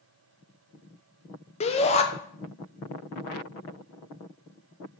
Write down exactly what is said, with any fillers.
(no speech)